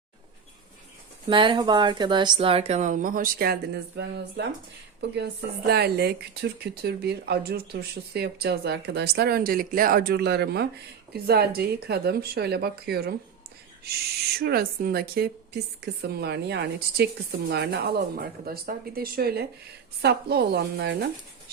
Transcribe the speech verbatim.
Merhaba arkadaşlar, kanalıma hoş geldiniz. Ben Özlem. Bugün sizlerle kütür kütür bir acur turşusu yapacağız arkadaşlar. Öncelikle acurlarımı güzelce yıkadım. Şöyle bakıyorum. Şurasındaki pis kısımlarını, yani çiçek kısımlarını alalım arkadaşlar. Bir de şöyle saplı olanlarını